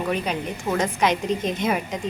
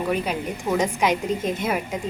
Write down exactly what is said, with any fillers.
रांगोळी काढली, थोडंच काहीतरी केलं वाटतं. ती